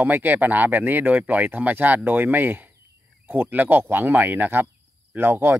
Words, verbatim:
เราไม่แก้ปัญหาแบบนี้โดยปล่อยธรรมชาติโดยไม่ขุดแล้วก็ขวางใหม่นะครับเราก็